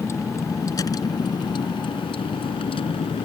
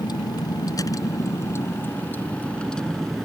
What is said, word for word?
(no speech)